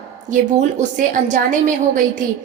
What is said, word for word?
ये भूल उससे अनजाने में हो गई थी।